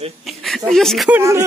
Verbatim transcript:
Ayos ko na.